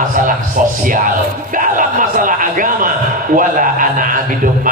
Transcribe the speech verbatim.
masalah sosial, dalam masalah agama, wala ana abidum